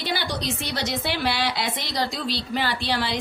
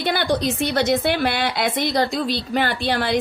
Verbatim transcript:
ठीक है ना। तो इसी वजह से मैं ऐसे ही करती हूँ, वीक में आती है हमारी